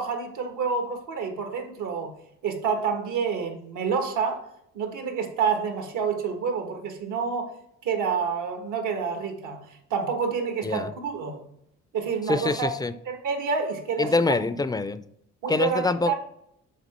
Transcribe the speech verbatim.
cuajadito el huevo por fuera y por dentro está también melosa, no tiene que estar demasiado hecho el huevo, porque si no queda, no queda rica. Tampoco tiene que estar yeah. crudo. Es decir, una sí, cosa sí, sí, sí. intermedia y queda intermedio, intermedio. Que no esté tampoco...